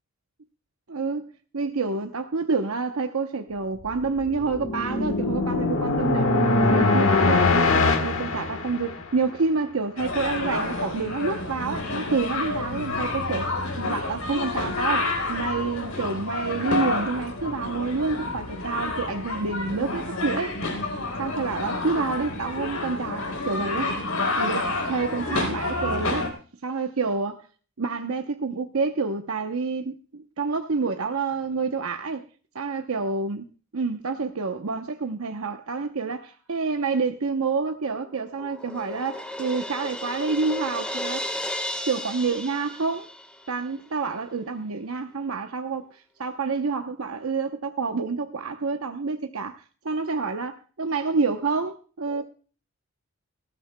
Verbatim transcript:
Ừ, vì kiểu tao cứ tưởng là thầy cô sẽ kiểu quan tâm mình như hồi cấp ba cơ, kiểu hồi cấp ba thầy cô quan tâm nhỉ. Tất cả các thành viên nhiều khi mà kiểu thầy cô đang dạy học đến nó bước vào ấy, nó từ nó đi vào ấy, thầy cô kiểu nó bảo là không cần chào đâu, mày kiểu mày đi muộn thì mày cứ vào ngồi luôn, không phải phải chào kiểu ảnh hưởng đến lớp ấy các thứ ấy. Xong thầy bảo là cứ vào đi, tao không cần chào, kiểu vậy đấy. Thầy cũng chào mãi kiểu đấy. Xong rồi kiểu bạn bè thì cũng ok, kiểu tại vì trong lớp thì mỗi tao là người châu Á ấy. Xong rồi kiểu ừ, tao sẽ kiểu bọn sẽ cùng thầy hỏi tao như kiểu là ê mày đến từ mô các kiểu các kiểu, xong rồi kiểu hỏi là ừ, sao lại qua đây du học rồi kiểu có nhớ nhà không. Tao tao bảo là ừ tao không nhớ nhà, xong bảo là sao có sao qua đây du học, tao bảo là ừ tao có bốn thông quá thôi, tao không biết gì cả. Xong nó sẽ hỏi là ừ mày có hiểu không, ừ,